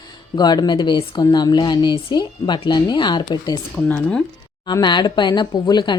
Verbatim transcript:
గోడ మీద వేసుకుందాంలే అనేసి బట్టలన్నీ ఆరపెట్టేసుకున్నాను. ఆ మేడ పైన పువ్వులు